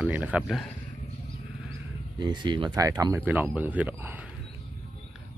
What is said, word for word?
นี่นะครับนะนี่สีมาถ่ายทำให้พี่น้องเบิ่งสิดอก